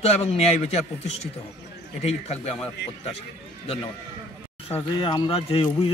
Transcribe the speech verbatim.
এবং ন্যায় বিচার প্রতিষ্ঠিত হবে, এটাই থাকবে আমার প্রত্যাশা। ধন্যবাদ। আমরা যে অভিযোগ